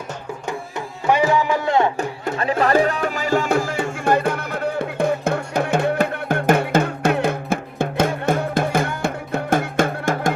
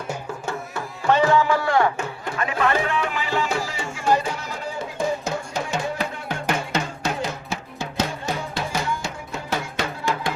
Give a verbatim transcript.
महिला मल्ल आणि भालेराव महिला मंडळीची मैदानामध्ये अतिशय चुरशीने खेळली जात असलेली कुस्ती एक हजार